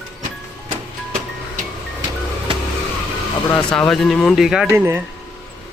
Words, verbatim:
આપણા સાવજની મુંડી કાઢીને